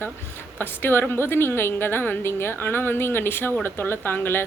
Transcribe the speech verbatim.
தான். ஃபஸ்ட்டு வரும்போது நீங்கள் இங்கே தான் வந்தீங்க, ஆனால் வந்து இங்கே நிஷாவோட தொல்லை தாங்கலை,